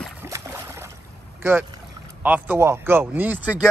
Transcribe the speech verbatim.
Good. Off the wall. Go. Knees together.